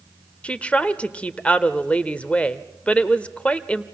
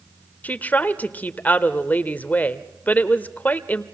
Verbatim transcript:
She tried to keep out of the lady's way, but it was quite impossible.